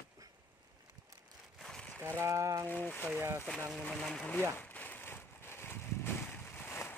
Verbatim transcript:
Sekarang saya sedang menanam kuliah.